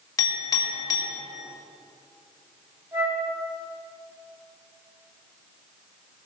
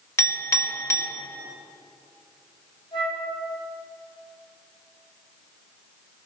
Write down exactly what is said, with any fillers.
(no speech)